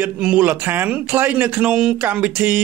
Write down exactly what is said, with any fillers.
មូលដ្ឋានថ្លៃនៅក្នុងកម្មវិធី